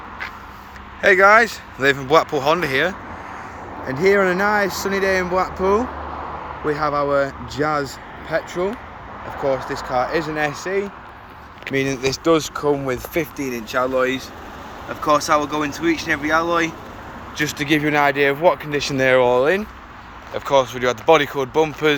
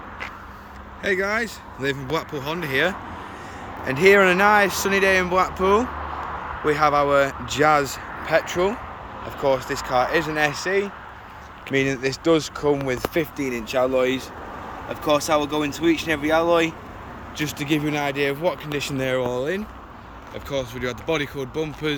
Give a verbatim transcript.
Hey guys, Liam from Blackpool Honda here, and here on a nice sunny day in Blackpool we have our Jazz petrol. Of course this car is an S E, meaning that this does come with fifteen inch alloys. Of course I will go into each and every alloy just to give you an idea of what condition they're all in. Of course we do have the body colored bumpers,